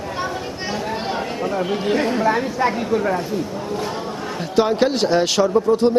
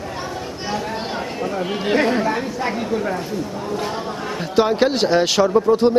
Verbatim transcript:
তো আঙ্কেল সর্বপ্রথমে